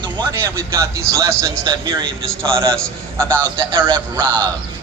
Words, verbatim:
On the one hand, we've got these lessons that Miriam just taught us about the Erev Rav,